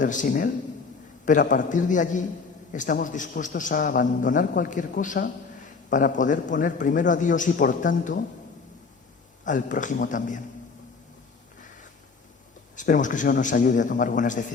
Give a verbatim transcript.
sin Él, pero a partir de allí estamos dispuestos a abandonar cualquier cosa para poder poner primero a Dios y, por tanto, al prójimo también. Esperemos que el Señor nos ayude a tomar buenas decisiones.